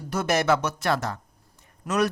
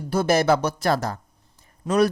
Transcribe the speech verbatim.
যুদ্ধ ব্যয় বাবদ চাঁদা। নুরুল